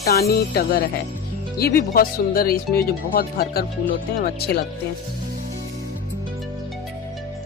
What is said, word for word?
टानी turgor है, ये भी बहुत सुंदर है। इसमें जो बहुत भरकर फूल होते हैं वो अच्छे लगते हैं।